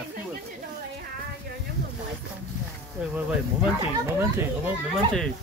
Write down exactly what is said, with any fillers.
喂喂喂，冇問題，冇問題，好冇？冇問題。